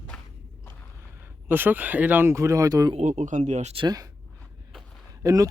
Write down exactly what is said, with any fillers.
দর্শক এই রাউন্ড ঘুরে হয়তো ওখান দিয়ে আসছে। এর